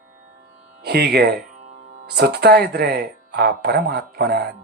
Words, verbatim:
ಹೀಗೆ ಸುತ್ತಾ ಇದ್ರೆ ಆ ಪರಮಾತ್ಮನ